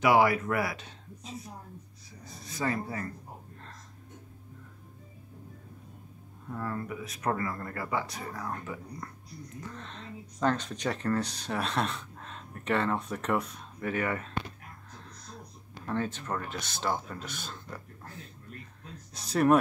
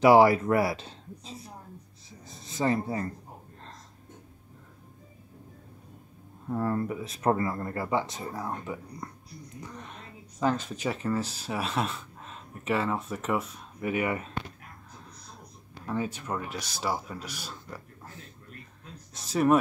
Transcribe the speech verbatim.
dyed red. Same thing. Um, but it's probably not going to go back to it now. But thanks for checking this uh, again off the cuff video. I need to probably just stop and just. It's too much.